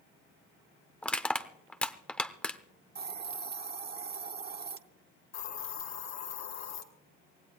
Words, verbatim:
(no speech)